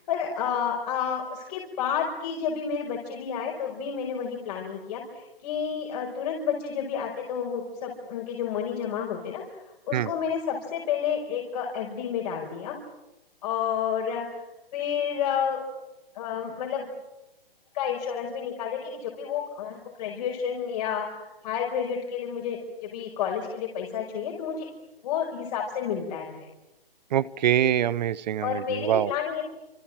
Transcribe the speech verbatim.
पर अ अ, उसके बाद की जब भी मेरे बच्चे भी आए तब भी मैंने वही प्लानिंग किया कि अ, तुरंत बच्चे जब भी आते तो वो सब उनके जो मनी जमा होते ना, हाँ, उसको मैंने सबसे पहले एक एफडी में डाल दिया और फिर अ अ, मतलब का इंश्योरेंस भी निकाला कि जब भी वो अ, ग्रेजुएशन या हायर ग्रेजुएट के लिए मुझे जब भी कॉलेज के लिए पैसा चाहिए तो मुझे वो हिसाब से मिलता रहे। ओके, अमेज़िंग, और अमेज़िंग, मेरी भी वॉव! प्लानिंग ये